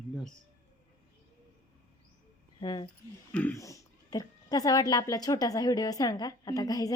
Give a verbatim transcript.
हां तर कसा वाटला आपला छोटासा व्हिडिओ सांगा. आता घाई